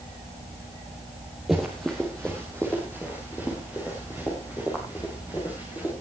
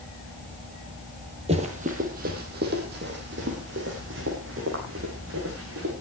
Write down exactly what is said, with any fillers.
(no speech)